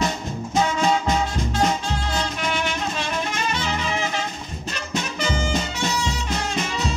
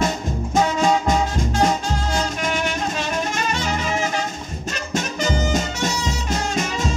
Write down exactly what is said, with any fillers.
(no speech)